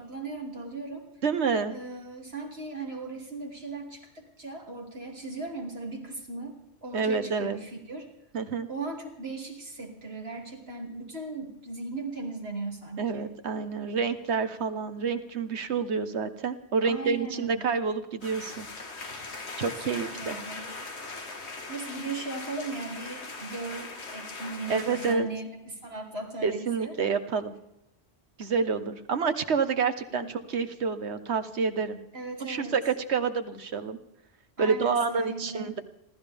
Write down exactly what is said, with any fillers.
Odaklanıyorum, dalıyorum. Değil mi? Ee, sanki hani o resimde bir şeyler çıktıkça ortaya çiziyorum ya, mesela bir kısmı ortaya Evet, çıkıyor, bir evet. figür. O an çok değişik hissettiriyor gerçekten. Bütün zihnim temizleniyor sanki. Evet, aynen. Renkler falan. Renk cümbüşü oluyor zaten. O renklerin içinde Aynen. kaybolup gidiyorsun. Çok keyifli. Kesinlikle. Neyse, bir gün şey yapalım ya, bir boy etkinliği Evet, evet. düzenleyelim, bir sanat Kesinlikle atölyesi. yapalım. Güzel olur. Ama açık havada gerçekten çok keyifli oluyor. Tavsiye ederim. Evet, Buluşursak evet. açık havada buluşalım. Böyle Aynen doğanın sahilde. içinde.